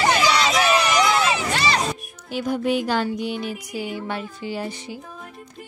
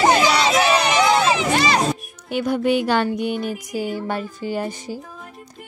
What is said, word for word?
এভাবেই গান গেয়ে নেচে বাড়ি ফিরে আসি।